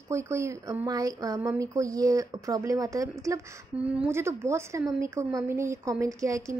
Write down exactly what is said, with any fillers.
कोई कोई माई मम्मी को ये प्रॉब्लम आता है, मतलब मुझे तो बहुत सारे मम्मी को मम्मी ने ये कमेंट किया है कि